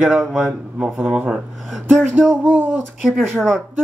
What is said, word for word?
Get out my, for the most part. There's no rules. Keep your shirt on.